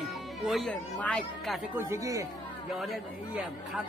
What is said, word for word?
ওই মাইক কাছে কইছে কি যে ওদের ইয়ে খাবার